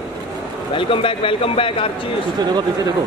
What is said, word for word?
Welcome back welcome back Archie. पीछे देखो पीछे देखो।